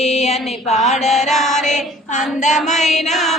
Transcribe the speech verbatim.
అని పాడరారే అందమైన